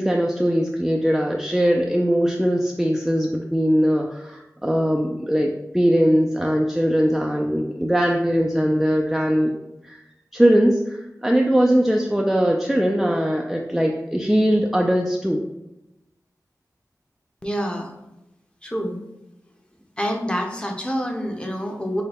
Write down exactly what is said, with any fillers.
kind of stories created are shared emotional spaces between uh, um, like parents and children and grandparents and their grandchildrens, and it wasn't just for the children, uh, it like healed adults too. Yeah, true. And that's such a, you know,